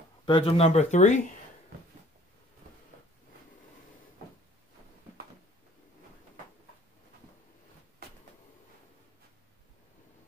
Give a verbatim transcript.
Bedroom number three.